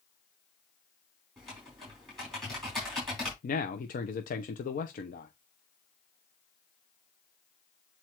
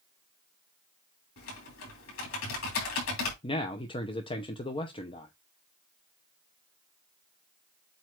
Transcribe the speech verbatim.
Now he turned his attention to the western die.